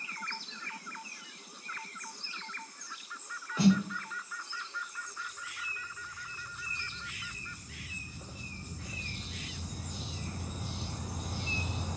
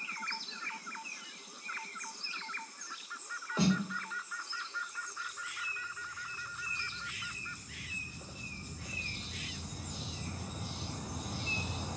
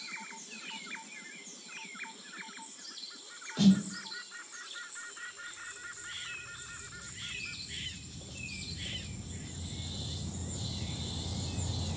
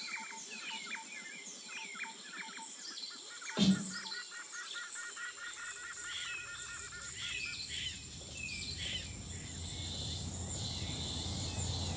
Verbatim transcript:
(no speech)